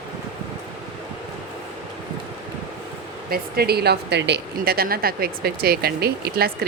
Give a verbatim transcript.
Best deal of the day. ఇంతకన్నా తక్కువ expect చేయకండి. ఇట్లా స్క్రీన్